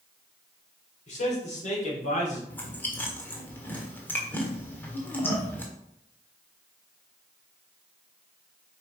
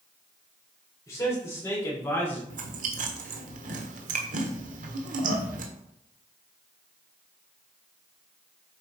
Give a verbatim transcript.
He says the snake advises him.